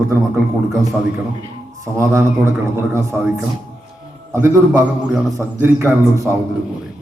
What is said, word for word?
മക്കൾക്ക് കൊടുക്കാൻ സാധിക്കണം, സമാധാനത്തോടെ കിടന്നുറങ്ങാൻ സാധിക്കണം. അതിൻ്റെ ഒരു ഭാഗം കൂടിയാണ് സഞ്ചരിക്കാനുള്ള ഒരു സ്വാതന്ത്ര്യം എന്ന് പറയുന്നത്.